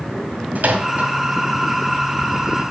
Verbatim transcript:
(no speech)